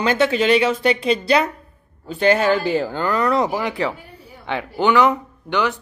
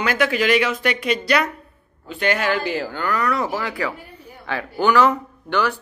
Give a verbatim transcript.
En el momento que yo le diga a usted que ya, usted dejará el video. No, no, no, ponga aquí. A ver, uno, dos.